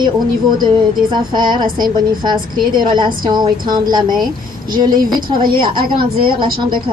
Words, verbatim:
Au niveau de, des affaires à Saint-Boniface, créer des relations et tendre la main. Je l'ai vu travailler à agrandir la Chambre de commerce.